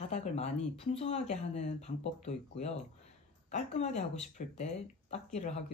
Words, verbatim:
바닥을 많이 풍성하게 하는 방법도 있고요. 깔끔하게 하고 싶을 때 닦기를 하기도